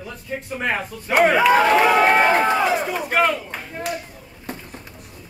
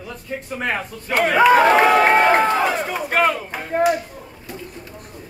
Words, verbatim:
Let's kick some ass. Let's go. Let's go. Let's go.